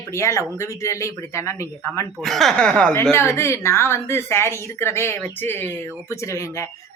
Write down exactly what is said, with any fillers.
இப்படியா இல்லை உங்கள் வீட்டுகளிலே இப்படித்தானா நீங்கள் கமெண்ட் போடுங்க. ரெண்டாவது நான் வந்து சாரி இருக்கிறதே வச்சு ஒப்பிச்சிருவேங்க.